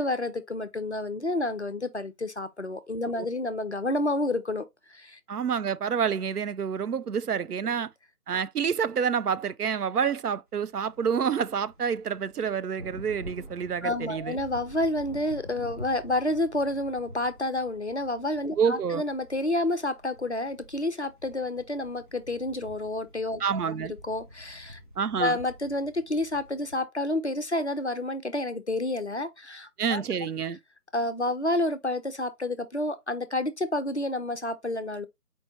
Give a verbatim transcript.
வர்றதுக்கு மட்டும் தான் வந்து நாங்க வந்து பறித்து சாப்பிடுவோம். இந்த ஓ! மாதிரி நம்ம கவனமாவும் இருக்கணும். ஆமாங்க. பரவாயில்லைங்க. இது எனக்கு ரொம்ப புதுசா இருக்கு. ஏன்னா, அ கிளி சாப்பிட்டு தான் நான் பார்த்துருக்கேன். வவ்வால் சாப்பிட்டு சாப்பிடும். சாப்பிட்டா இத்தன பிரச்சனை வருதுங்கிறது நீங்க சொல்லி தாங்க ஆமா. தெரியுது. ஏன்னா வவ்வால் வந்து அ வ வர்றது போறதும் நம்ம பார்த்தா தான் உண்டு. ஏன்னா வவ்வால் வந்து ஓஹோ! சாப்பிட்டது நம்ம தெரியாம சாப்பிட்டா கூட, இப்ப கிளி சாப்பிட்டது வந்துட்டு நமக்கு தெரிஞ்சிரும். ஒரு ஓட்டையோ ஆமாங்க. இருக்கும். ஆஹா. அ மத்தது வந்துட்டு கிளி சாப்பிட்டது சாப்பிட்டாலும் பெருசா ஏதாவது வருமான்னு கேட்டா எனக்கு தெரியல. ஆ சரிங்க. அ வவ்வால் ஒரு பழத்த சாப்பிட்டதுக்கப்புறம், அந்த கடிச்ச பகுதிய நம்ம சாப்பிடலனாலும்